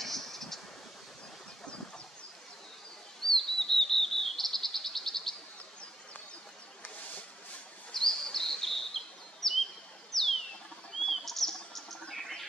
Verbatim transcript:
(no speech)